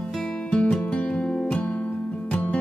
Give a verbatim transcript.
(no speech)